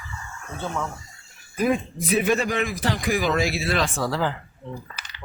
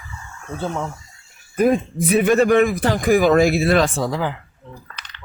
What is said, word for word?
Hocam al. Değil mi? Zirvede böyle bir tane köy var, oraya gidilir aslında değil mi? Evet.